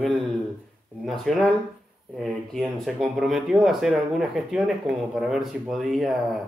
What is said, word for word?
nivel nacional, eh, quien se comprometió a hacer algunas gestiones como para ver si podía